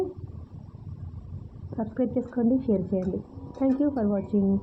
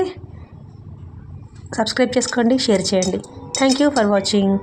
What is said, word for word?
Subscribe చేసుకోండి, share చేయండి. Thank you for watching.